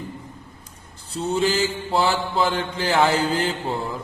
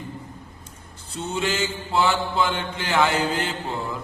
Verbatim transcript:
સુરેખ પથ પર એટલે હાઈવે પર